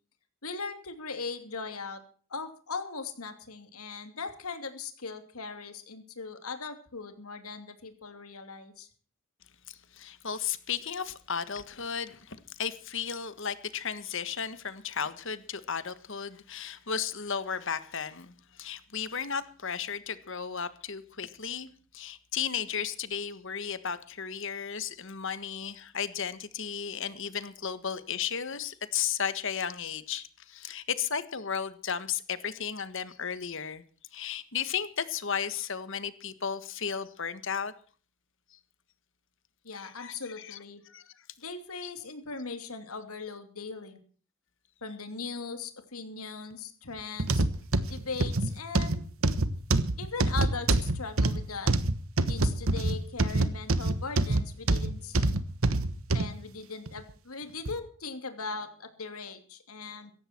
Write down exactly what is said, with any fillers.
We learn to create joy out of almost nothing, and that kind of skill carries into adulthood more than the people realize. Well, speaking of adulthood, I feel like the transition from childhood to adulthood was lower back then. We were not pressured to grow up too quickly. Teenagers today worry about careers, money, identity, and even global issues at such a young age. It's like the world dumps everything on them earlier. Do you think that's why so many people feel burnt out? Yeah, absolutely. They face information overload daily, from the news, opinions, trends, debates, and even adults struggle with that. Kids today carry mental burdens we didn't see and we didn't we didn't think about at their age, and